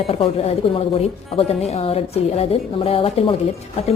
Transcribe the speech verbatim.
pepper powder, അതായത് കുരുമുളക് പൊടി, അതുപോലെ തന്നെ റെഡ് ചില്ലി, അതായത് നമ്മുടെ വറ്റൽമുളകിൽ വറ്റൽ